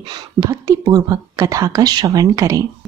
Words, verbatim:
भक्तिपूर्वक कथा का श्रवण करें।